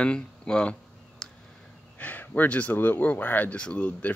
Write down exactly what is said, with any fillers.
Well, we're just a little, we're wired just a little different.